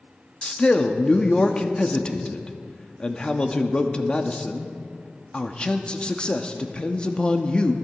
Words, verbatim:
Still, New York hesitated, and Hamilton wrote to Madison, "Our chance of success depends upon you